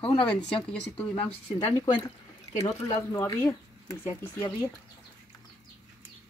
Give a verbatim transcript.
Es una bendición que yo sí tuve mangos sin darme cuenta que en otros lados no había. Dice, aquí sí había.